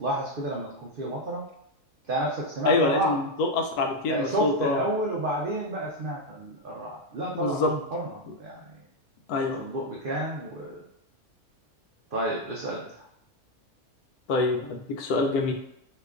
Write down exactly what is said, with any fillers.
لاحظ كده لما تكون في مطره تلاقي نفسك سمعت ايوه لقيت الضوء اسرع بكتير من الصوت. شفت الاول وبعدين بقى سمعت الرعد. لا طبعا بالظبط يعني ايوه الضوء بكام و... طيب اسال. طيب اديك سؤال جميل.